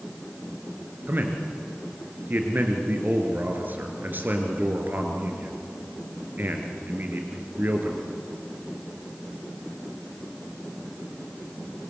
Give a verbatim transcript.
Come in. He admitted the older officer and slammed the door upon the Union, and immediately reopened it.